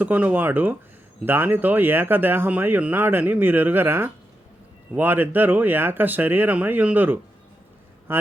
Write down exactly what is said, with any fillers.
కొనువాడు దానితో ఏకదేహమై ఉన్నాడని మీరెరుగరా? వారిద్దరూ ఏక శరీరమై యుందురు.